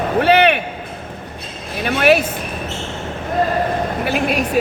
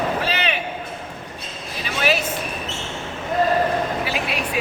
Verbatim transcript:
Huli! Ayun na mo, Ace. Ang galing na Ace.